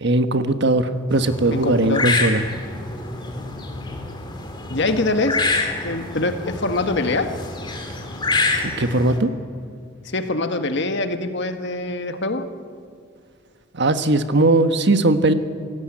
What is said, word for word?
En computador, pero se puede En jugar en computador. consola. ¿Ya? ¿Y qué tal es? Eh, ¿Pero es, es formato pelea? ¿Qué formato? ¿Sí es formato de pelea? ¿Qué tipo es de, de juego? Ah, sí, es como, sí, son pel-